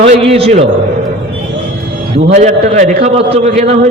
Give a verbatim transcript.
হয়ে গিয়েছিল, দু হাজার টাকায় রেখাপাত্রকে কেনা হয়েছে।